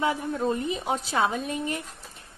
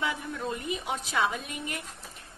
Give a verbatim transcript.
बाद हम रोली और चावल लेंगे।